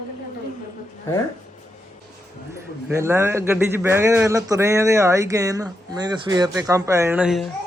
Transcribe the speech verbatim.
ਹੈ ਵੇਲਾ ਗੱਡੀ 'ਚ ਬਹਿ ਕੇ ਵੇਲਾ ਤੁਰੇ ਆ ਤੇ ਆ ਹੀ ਗਏ ਨਾ, ਨਹੀਂ ਤੇ ਸਵੇਰ ਤੇ ਕੰਮ ਪੈ ਜਾਣਾ ਸੀ।